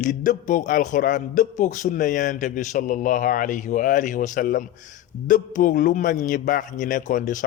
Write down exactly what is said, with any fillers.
li dëppoog alquran dëppoog sunna yenente bi sallallahu alayhi wa alihi wa sallam dëppoog lu mag ñi baax ñi nekkoon di